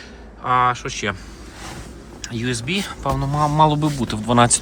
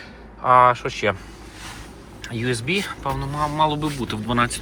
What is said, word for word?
А що ще? ю ес бі, певно, мало би бути в дванадцять